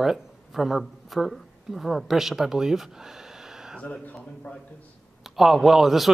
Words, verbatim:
it from her, for, from her bishop, I believe. Is that a common practice? Oh, well, this was